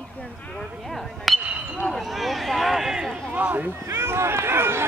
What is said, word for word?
Yeah.